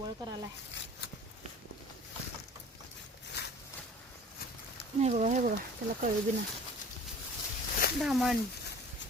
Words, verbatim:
वळ करायला नाही बघा. हे बघा त्याला कळू बी नाही धामण.